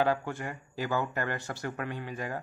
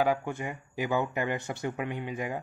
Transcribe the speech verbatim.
आपको जो है अबाउट टैबलेट सबसे ऊपर में ही मिल जाएगा।